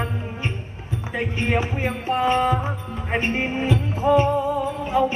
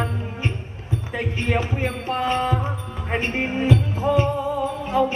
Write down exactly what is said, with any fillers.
จะเกี่ยวเพียงฟ้าแผ่นดินทองเอา